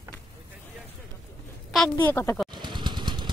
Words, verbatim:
কাক দিয়ে কথা কয়